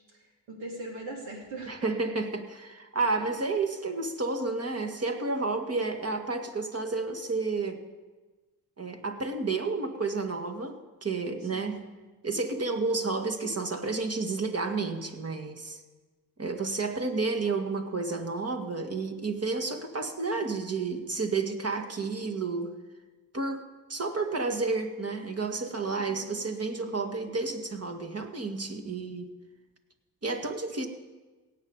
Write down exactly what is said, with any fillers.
O terceiro vai dar certo. Ah, mas é isso que é gostoso, né? Se é por hobby, é- a parte gostosa é você é, aprender uma coisa nova, que, né? Sim. Eu sei que tem alguns hobbies que são só pra gente desligar a mente, mas é, você aprender ali alguma coisa nova e, e ver a sua capacidade de, se dedicar àquilo por, só por prazer, né? Igual você falou, ah, se você vende o hobby, deixa de ser hobby, realmente. E, e é tão difícil.